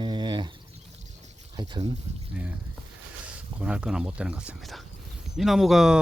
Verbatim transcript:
에, 하여튼 예, 권할 거나 못 되는 것 같습니다. 이 나무가